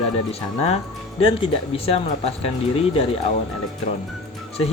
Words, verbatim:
berada di sana dan tidak bisa melepaskan diri dari awan elektron.